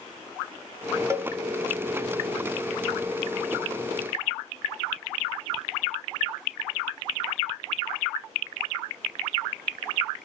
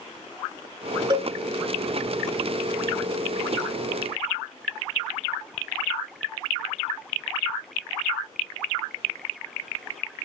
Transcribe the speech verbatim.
(no speech)